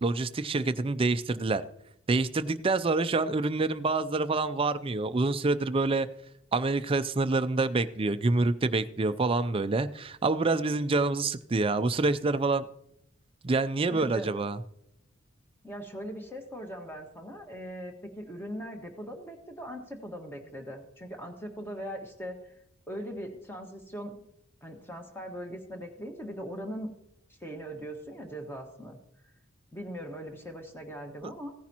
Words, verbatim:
lojistik şirketini değiştirdiler. Değiştirdikten sonra şu an ürünlerin bazıları falan varmıyor. Uzun süredir böyle Amerika sınırlarında bekliyor, gümrükte bekliyor falan böyle. Ama bu biraz bizim canımızı sıktı ya. Bu süreçler falan yani niye böyle Kesinlikle. acaba? Ya şöyle bir şey soracağım ben sana. Ee, peki ürünler depoda mı bekledi, antrepoda mı bekledi? Çünkü antrepoda veya işte öyle bir transisyon hani transfer bölgesinde bekleyince bir de oranın şeyini ödüyorsun ya cezasını. Bilmiyorum öyle bir şey başına geldi mi ama.